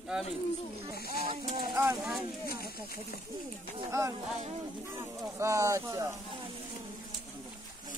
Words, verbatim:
آمين آمين آمين فاتحة.